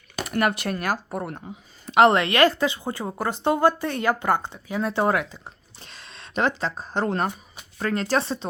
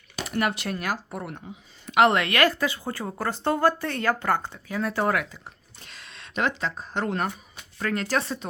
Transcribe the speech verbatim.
навчання по рунам. Але я їх теж хочу використовувати, я практик, я не теоретик. Давайте так, руна. Прийняття ситуації.